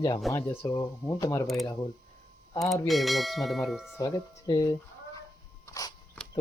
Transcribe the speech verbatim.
જામાં જશો હું તમારો ભાઈ રાહુલ આરબીઆઈ વ્લોગ્સમાં તમારું સ્વાગત છે।